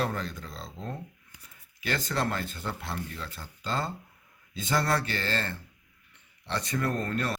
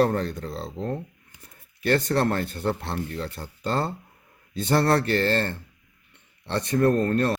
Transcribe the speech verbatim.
문학이 들어가고 가스가 많이 차서 방귀가 찼다. 이상하게 아침에 보면요